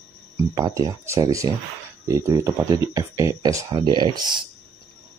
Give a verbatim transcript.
empat ya serisnya, yaitu tepatnya di F E S H D X